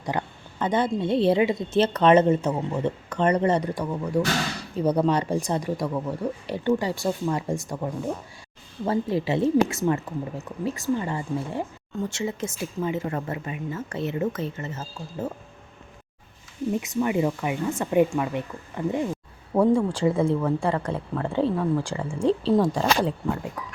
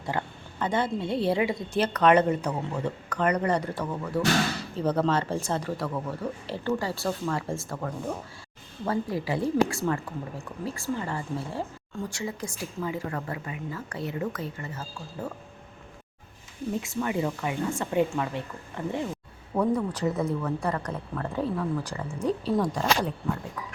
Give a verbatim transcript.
ಥರ. ಅದಾದಮೇಲೆ ಎರಡು ರೀತಿಯ ಕಾಳುಗಳು ತೊಗೊಬೋದು. ಕಾಳುಗಳಾದರೂ ತೊಗೋಬೋದು, ಇವಾಗ ಮಾರ್ಬಲ್ಸ್ ಆದರೂ ತೊಗೋಬೋದು. ಟೂ ಟೈಪ್ಸ್ ಆಫ್ ಮಾರ್ಬಲ್ಸ್ ತೊಗೊಂಡು ಒಂದು ಪ್ಲೇಟಲ್ಲಿ ಮಿಕ್ಸ್ ಮಾಡ್ಕೊಂಬಿಡ್ಬೇಕು. ಮಿಕ್ಸ್ ಮಾಡಾದಮೇಲೆ ಮುಚ್ಚಳಕ್ಕೆ ಸ್ಟಿಕ್ ಮಾಡಿರೋ ರಬ್ಬರ್ ಬ್ಯಾಂಡ್ನ ಕೈ ಎರಡೂ ಕೈಗಳಿಗೆ ಹಾಕ್ಕೊಂಡು ಮಿಕ್ಸ್ ಮಾಡಿರೋ ಕಾಳನ್ನ ಸಪ್ರೇಟ್ ಮಾಡಬೇಕು. ಅಂದರೆ ಒಂದು ಮುಚ್ಚಳದಲ್ಲಿ ಒಂದು ಥರ ಕಲೆಕ್ಟ್ ಮಾಡಿದ್ರೆ ಇನ್ನೊಂದು ಮುಚ್ಚಳದಲ್ಲಿ ಇನ್ನೊಂದು ಥರ ಕಲೆಕ್ಟ್ ಮಾಡಬೇಕು.